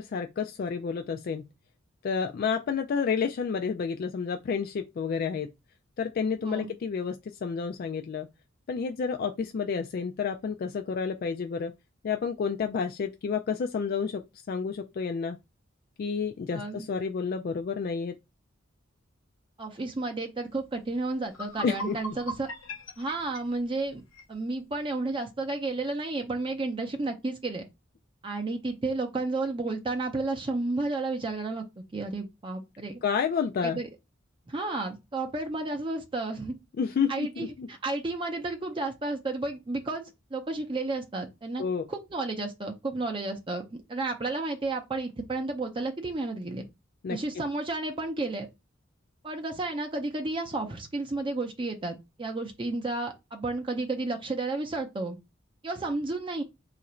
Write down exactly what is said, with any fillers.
सारखंच सॉरी बोलत असेल, तर मग आपण आता रिलेशनमध्ये बघितलं समजा फ्रेंडशिप वगैरे आहेत, तर त्यांनी तुम्हाला हो. किती व्यवस्थित समजावून सांगितलं. पण हे जर ऑफिसमध्ये असेल, तर आपण कसं करायला पाहिजे बरं? म्हणजे आपण कोणत्या भाषेत किंवा कसं समजावू शक सांगू शकतो यांना, की जास्त अ, सॉरी बोलणं बरोबर नाहीये? ऑफिसमध्ये तर खूप कठीण होऊन जातं कारण त्यांचं कसं हां, म्हणजे मी पण एवढं जास्त काही केलेलं नाहीये, पण मी एक इंटर्नशिप नक्कीच केली आणि तिथे लोकांजवळ बोलताना आपल्याला शंभर वेळा विचार करावा लागतो, की "अरे बापरे!" काय बोलता? काहीतरी हां, कॉर्पोरेटमध्ये असंच असतं. आय-टी आय-टीमध्ये तर खूप जास्त असतात. बट बिकॉज लोकं शिकलेली असतात. त्यांना हो. खूप नॉलेज असतं, खूप नॉलेज असतं. कारण आपल्याला माहिती आहे आपण इथेपर्यंत पोहोचायला किती मेहनत केली आहे. तशीच नक्कीच. समोरच्याने पण केली पण कसं आहे ना, कधी-कधी या सॉफ्ट स्किल्समध्ये गोष्टी येतात. या गोष्टींचा आपण कधी-कधी लक्ष द्यायला विसरतो किंवा समजून नाही